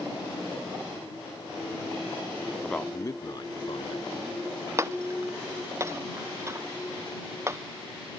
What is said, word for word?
About midnight Friday.